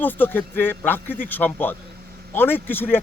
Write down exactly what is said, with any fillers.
সমস্ত ক্ষেত্রে প্রাকৃতিক সম্পদ অনেক কিছুরই